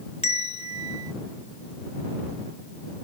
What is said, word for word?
(no speech)